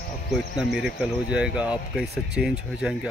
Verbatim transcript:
आपको इतना मिरेकल हो जाएगा, आप कैसे चेंज हो जाएंगे।